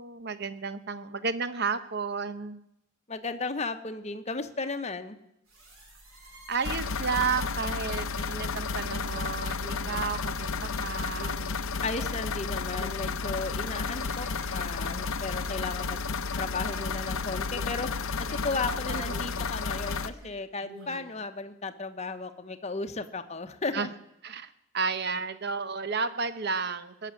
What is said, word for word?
Magandang tang magandang hapon. Magandang hapon din, kamusta naman? Ayos lang kahit init ang panahon. Ikaw, kamusta ka? Ayos lang din naman, medyo inaantok pa, pero kailangan magtrabaho muna ng konti. Pero natutuwa ako na nandito ka ngayon kasi kahit paano habang nagtatrabaho ako may kausap ako. Ah, ayan, oo, laban lang.